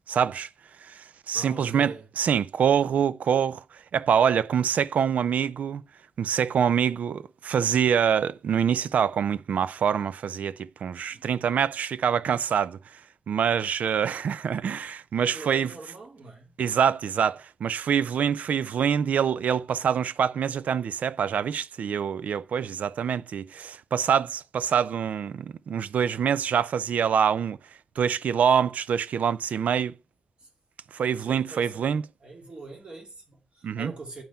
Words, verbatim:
sabes? Ah, ok. Simplesmente, sim, corro, corro. Epá, olha, comecei com um amigo, comecei com um amigo, fazia, no início estava com muito má forma, fazia tipo uns trinta metros, ficava cansado. Mas, eh, mas É foi, normal, não é? exato, exato. Mas fui evoluindo, fui evoluindo e ele, ele passado uns quatro meses até me disse, epá, já viste? E eu, e eu, pois, exatamente. E passado, passado um- uns dois meses já fazia lá um, dois quilómetros, dois quilómetros e meio. Foi evoluindo, foi Super. evoluindo. É evoluindo, é isso. Eu não Uhum. consigo.